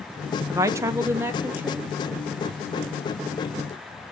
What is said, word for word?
Have I traveled in that country?